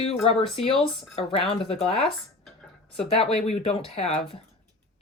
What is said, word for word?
Two rubber seals around the glass, so that way we don't have